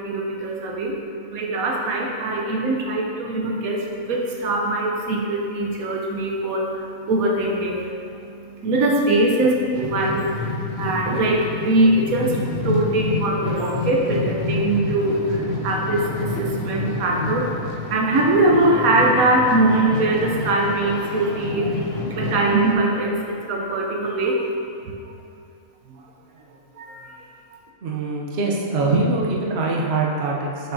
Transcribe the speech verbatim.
kilometers away. Like last night, I even tried to, you know, guess which star might secretly judge me for overthinking. You know, the space is one, and like we just floating on the rocket, pretending to have this assessment method. And have you ever had that moment where the sky makes you feel a tiny but it's, it's comforting away? Mm, yes, uh, you know, even I had that exact